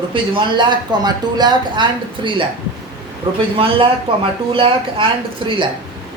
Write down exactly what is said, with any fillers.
rupees one lakh, comma two lakh and three lakh. Rupees one lakh, comma two lakh and three lakh.